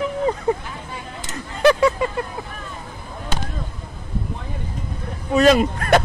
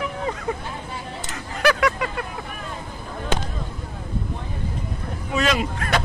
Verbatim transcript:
Puyeng.